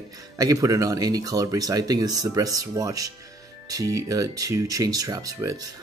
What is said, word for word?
I can put it on any color bracelet. I think this is the best watch to uh, to chain straps with.